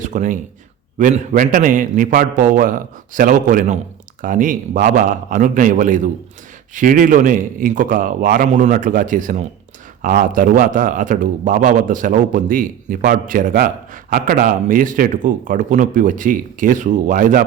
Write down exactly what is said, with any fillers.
చేసుకుని వెన్ వెంటనే నిఫాడ్ పోవ సెలవు కోరెను. కానీ బాబా అనుజ్ఞ ఇవ్వలేదు. షిరిడీలోనే ఇంకొక వారమునున్నట్లుగా చేసెను. ఆ తరువాత అతడు బాబా వద్ద సెలవు పొంది నిఫాడ్ చేరగా అక్కడ మేజిస్ట్రేటుకు కడుపు నొప్పి వచ్చి కేసు వాయిదా